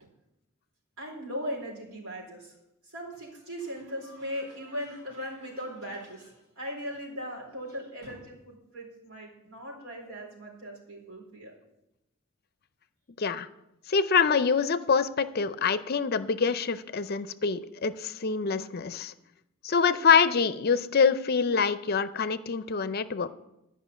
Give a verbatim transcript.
and low energy devices. Some six G sensors may even run without batteries. Ideally, the total energy footprint might not rise as much as people fear. Yeah. See, from a user perspective, I think the biggest shift is in speed, it's seamlessness. So, with five G, you still feel like you're connecting to a network.